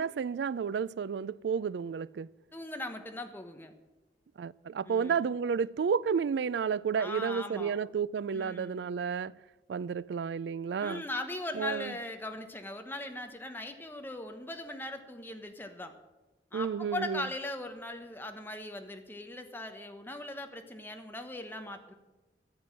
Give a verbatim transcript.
என்ன செஞ்சா அந்த உடல் சோர்வு வந்து போகுது உங்களுக்கு? தூங்குனா மட்டும் தான் போகுங்க. அ அப்ப வந்து அது ம். உங்களுடைய தூக்கமின்மையினால கூட ஆ இரவு ஆமா. சரியான தூக்கம் ம். இல்லாததுனால வந்திருக்கலாம் இல்லைங்களா? ம். அதையும் ஒரு அ. நாளு கவனிச்சேங்க. ஒரு நாள் என்ன ஆச்சுன்னா, நைட்டு ஒரு ஒன்பது மணி நேரம் தூங்கி எந்திரிச்சது தான். ம், அப்ப கூட ம், ம். காலையில ஒரு நாள் அந்த மாரி வந்துருச்சு. இல்ல சார் உணவுல தான் பிரச்சனையான்னு உணவு எல்லாம் மாத்து